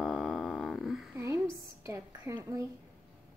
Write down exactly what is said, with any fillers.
Um, I'm stuck currently.